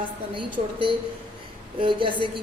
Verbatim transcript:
रास्ता नहीं छोड़ते, जैसे कि